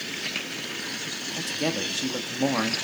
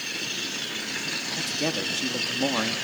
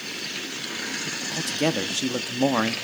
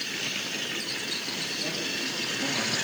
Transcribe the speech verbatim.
Altogether, she looked more